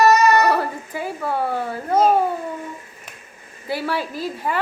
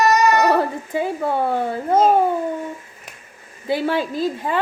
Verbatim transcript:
Oh, the table. No. They might need help.